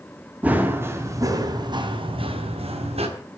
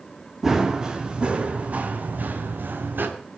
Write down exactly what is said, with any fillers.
(no speech)